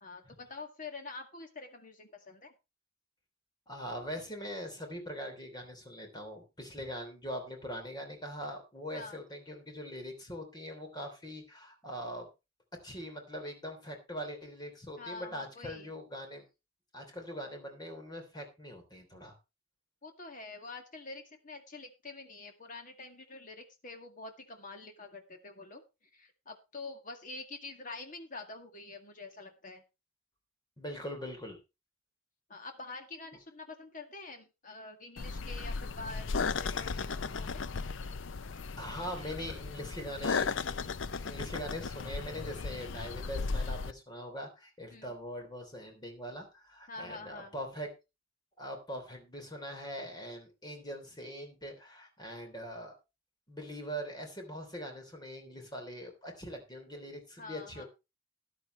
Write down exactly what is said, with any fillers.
हाँ, तो बताओ फिर है ना, आपको किस तरह का म्यूजिक पसंद है? हाँ, वैसे मैं सभी प्रकार के गाने सुन लेता हूँ। पिछले गाने जो आपने पुराने गाने कहा, वो ऐसे हाँ। होते हैं कि उनकी जो लिरिक्स होती हैं वो काफी आ, अच्छी, मतलब एकदम फैक्ट वाली लिरिक्स होती हैं। हाँ बट हाँ, आजकल वही। जो गाने आजकल जो गाने बन रहे हैं उनमें फैक्ट नहीं होते हैं थोड़ा। वो तो है, वो आजकल लिरिक्स इतने अच्छे लिखते भी नहीं है। पुराने टाइम के जो लिरिक्स थे वो बहुत ही कमाल लिखा करते थे वो लोग। अब तो बस एक ही चीज, राइमिंग ज्यादा हो गई है, मुझे ऐसा लगता है। बिल्कुल बिल्कुल। हाँ, आप बाहर के गाने सुनना पसंद करते हैं, इंग्लिश के या फिर बाहर दूसरे भाषाओं के? हाँ, मैंने इंग्लिश के गाने इंग्लिश के गाने सुने हैं मैंने, जैसे डाई विद द स्माइल आपने सुना होगा, if the hmm. World was ending वाला। हाँ हाँ एंड हाँ। परफेक्ट परफेक्ट भी सुना है, and angel Saint, and believer, ऐसे बहुत से गाने सुने हैं इंग्लिश वाले। अच्छी लगती है, उनके लिरिक्स भी हाँ अच्छी हाँ। होती